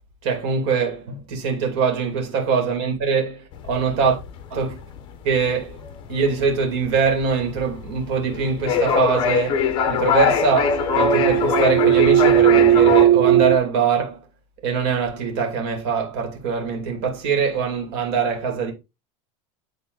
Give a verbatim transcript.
Cioè, comunque ti senti a tuo agio in questa cosa, mentre ho notato che io di solito d'inverno entro un po' di più in questa fase introversa, mentre stare con gli amici vorrebbe dire o andare al bar, e non è un'attività che a me fa particolarmente impazzire, o an- andare a casa di